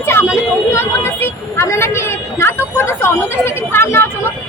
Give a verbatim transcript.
আমরা নাকি অভিনয় করতেছি, আমরা নাকি নাটক করতেছি অন্য দেশ থেকে ত্রাণ নেওয়ার জন্য।